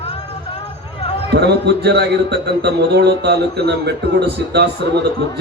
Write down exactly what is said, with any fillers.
ಪರಮ ಪೂಜ್ಯರಾಗಿರತಕ್ಕಂಥ ಮುಧೋಳ ತಾಲೂಕಿನ ಮೆಟ್ಟಗೋಡು ಸಿದ್ಧಾಶ್ರಮದ ಪೂಜ್ಯ